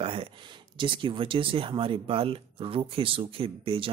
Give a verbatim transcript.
है, जिसकी वजह से हमारे बाल रूखे सूखे बेजान